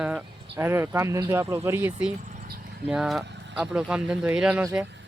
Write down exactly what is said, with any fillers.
કામ ધંધો આપણો કરીએ છીએ ને આપણો કામ ધંધો હીરાનો છે